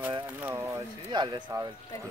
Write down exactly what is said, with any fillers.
No, sí, ya le sabe.